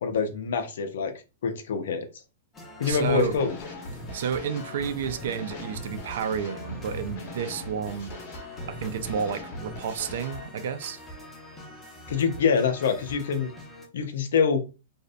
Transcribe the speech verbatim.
one of those massive, like, critical hits. Can you remember so, what it's called? So in previous games it used to be parrying, but in this one, I think it's more like riposting, I guess. Cause you, yeah, that's right. Because you can, you can still